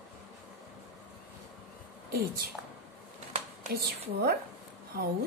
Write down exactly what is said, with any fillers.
H. H for house.